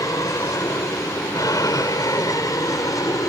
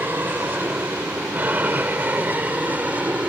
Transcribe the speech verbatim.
(no speech)